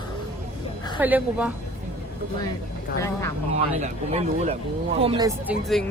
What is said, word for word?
ใครเรียกกูปะไม่กำลังถามงอนเลยแหละกูไม่รู้แหละกูง่วงโฮมเลสจริงๆ